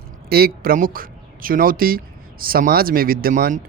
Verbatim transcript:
एक प्रमुख चुनौती समाज में विद्यमान